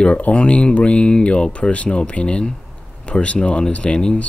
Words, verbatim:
You're only bringing your personal opinion, personal understandings.